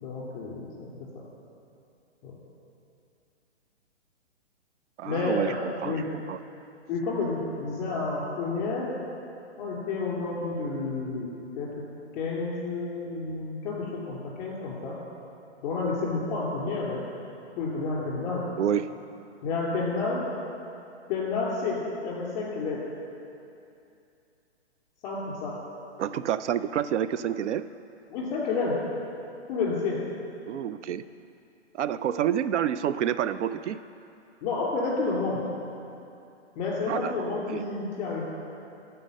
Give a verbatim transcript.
Donc, heu, c'est un peu ça. Tu vois? Ah ouais, je Mais comprends, je oui, comprends. oui, comme je te disais, en première, on était au nombre de peut-être quinze, quelque chose comme ça, quinze comme ça. Donc on a laissé beaucoup en première, hein, pour évoluer en terminale. Oui, Mais en terminale, terminale C, il y avait cinq élèves, cent pour cent. dans toute la salle de classe, il n'y avait que cinq élèves. Oui, cinq élèves, tout le lycée. Hmm, ok. Ah d'accord, ça veut dire que dans le lycée, on ne prenait pas n'importe qui. Non, on prenait tout le monde. Mais ce n'est Ah pas tout le d'accord, monde ok. qui, qui arrive.